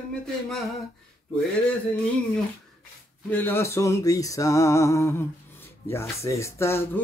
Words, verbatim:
Me temas, tú eres el niño de la sonrisa, ya se está